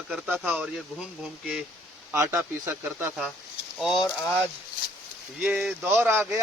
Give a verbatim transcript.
करता था और ये घूम घूम के आटा पीसा करता था। और आज ये दौर आ गया